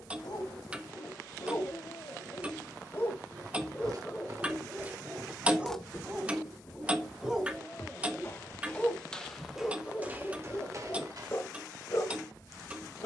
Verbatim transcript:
(no speech)